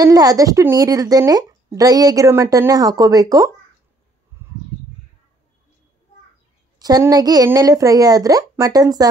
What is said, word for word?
ಇಲ್ಲಿ ಆದಷ್ಟು ನೀರಿಲ್ದೇನೆ ಡ್ರೈ ಆಗಿರೋ ಮಟನ್ನೇ ಹಾಕೋಬೇಕು. ಚೆನ್ನಾಗಿ ಎಣ್ಣೆಲೆ ಫ್ರೈ ಆದರೆ ಮಟನ್